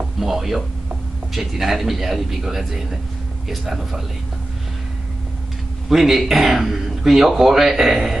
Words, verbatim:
muoio centinaia di migliaia di piccole aziende che stanno fallendo. Quindi, quindi occorre eh,